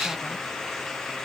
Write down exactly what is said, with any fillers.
Bye-bye.